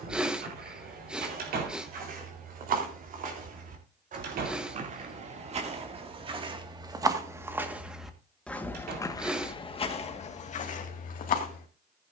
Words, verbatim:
(no speech)